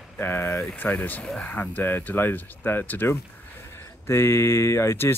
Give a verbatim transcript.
uh, excited and uh, delighted that, to do them. The I did